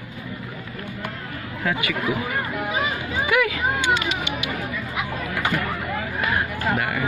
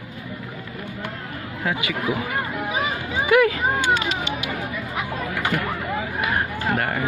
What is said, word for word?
Hachiko. Hey. Daar.